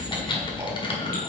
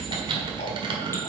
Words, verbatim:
(no speech)